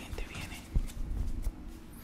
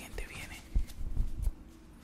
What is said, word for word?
gente viene.